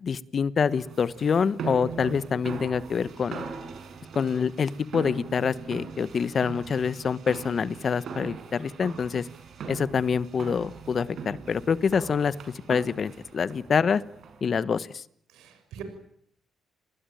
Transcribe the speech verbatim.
distinta distorsión, o tal vez también tenga que ver con con el el tipo de guitarras que que utilizaron, muchas veces son personalizadas para el guitarrista, entonces eso también pudo pudo afectar, pero creo que esas son las principales diferencias, las guitarras y las voces. Fíjate